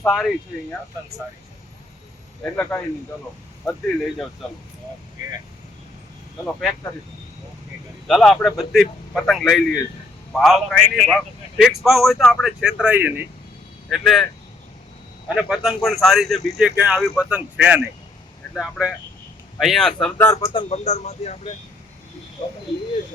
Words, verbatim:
સારી છે અહીંયા પણ સારી છે એટલે કઈ નહીં. ચલો બધી લઈ જાવ. ચલો ઓકે ચલો પેક કરી ઓકે કરી. ચાલો આપણે બધી પતંગ લઈ લઈએ છીએ. ભાવ કઈ નહીં, ભાવ ફિક્સ ભાવ હોય તો આપણે છેતરાઈએ નહીં એટલે. અને પતંગ પણ સારી છે, બીજે ક્યાંય આવી પતંગ છે નહીં એટલે આપણે અહીંયા સરદાર પતંગ ભંડાર માંથી આપણે પતંગ લઈએ છીએ.